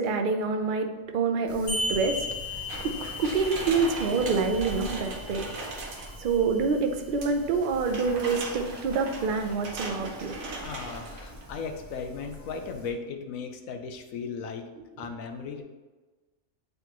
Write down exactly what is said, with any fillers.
adding on my on my own twist. Cooking feels more lively, not that way. So, do you experiment too, or do you stick to the plan? What's about you? Uh, I experiment quite a bit. It makes the dish feel like a memory